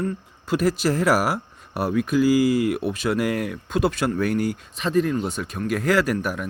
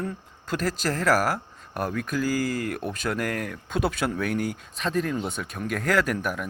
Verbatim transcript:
풋 해체해라. 어, 위클리 옵션에 풋 옵션 외인이 사들이는 것을 경계해야 된다라는